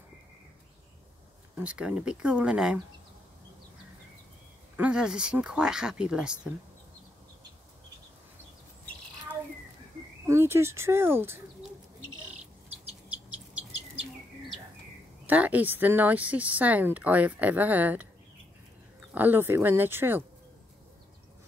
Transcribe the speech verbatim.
It's going a bit cooler now. Although they seem quite happy, bless them. And you just trilled. That is the nicest sound I have ever heard. I love it when they trill.